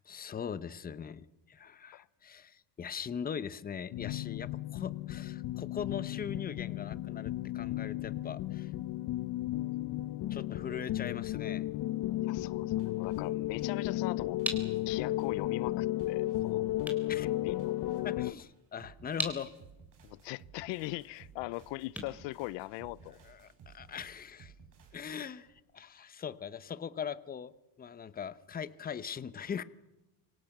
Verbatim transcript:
そうですよね。いや、いやしんどいですね。いやし、やっぱこ、ここの収入源がなくなるって考えると、やっぱ、ちょっと震えちゃいますね。いや、そうですよね。もうだからめちゃめちゃその後も規約を読みまくって、この返品の。もあ、なるほど。う絶対に、あの、こう逸脱する行為やめようと思って。そうか、じゃあそこからこう、まあなんか、改改心という